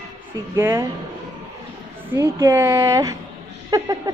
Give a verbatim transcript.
Sige. Sige.